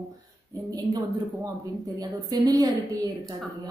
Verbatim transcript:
எங்க வந்திருக்கோம் அப்படின்னு தெரியாது, ஒரு ஃபெமிலியாரிட்டியே இருக்காது இல்லையா.